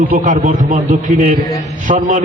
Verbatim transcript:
উপকার বর্ধমান দক্ষিণের সম্মান